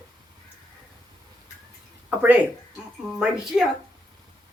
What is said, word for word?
അപ്പോഴേ മനുഷ്യ